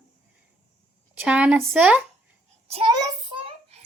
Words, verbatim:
छान असं